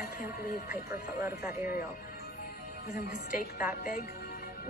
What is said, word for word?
I can't believe Piper fell out of that aerial. Was a mistake that big?